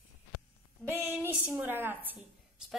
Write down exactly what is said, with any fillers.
Benissimo ragazzi, spero